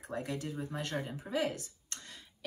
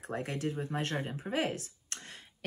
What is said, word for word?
like I did with my Jardin Privés.